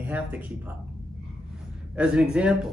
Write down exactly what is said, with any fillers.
They have to keep up. As an example,